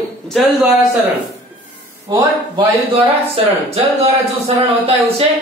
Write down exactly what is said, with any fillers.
जल द्वारा शरण और वायु द्वारा शरण। जल द्वारा जो शरण होता है उसे